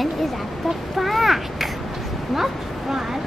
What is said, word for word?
is at the back. Not front.